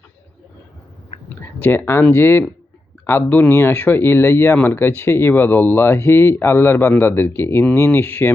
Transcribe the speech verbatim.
যে আনজি আদুনিয়াশো ইলাইয়া আমার কাছে ইবাদুল্লাহি আল্লাহর বান্দাদেরকে ইন্নি নিশ্চয়